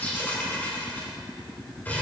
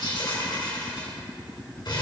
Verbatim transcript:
(no speech)